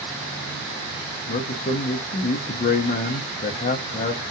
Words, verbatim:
Murchison is to meet the gray man that hath passed